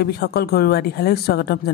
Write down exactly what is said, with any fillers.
বিসকল ঘৰুৱা দিহালৈ স্বাগতম।